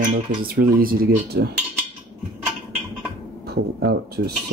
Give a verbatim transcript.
handle because it's really easy to get it to pull out to